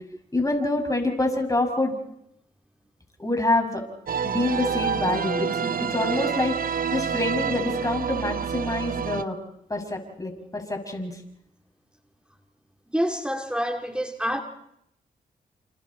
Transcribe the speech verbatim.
Even though twenty percent off would would have been the same value. It's it's almost like just framing the discount to maximize the percep like perceptions. Yes, that's right. Because I